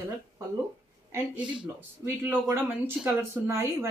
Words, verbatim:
పళ్ళు అండ్ ఇది బ్లౌజ్. వీటిలో కూడా మంచి కలర్స్ ఉన్నాయి.